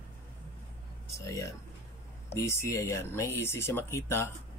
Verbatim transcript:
So ayan, busy, ayan, may easy siya makita.